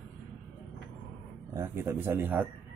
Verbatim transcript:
Ya, kita bisa lihat